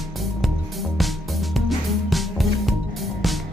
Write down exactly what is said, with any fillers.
(no speech)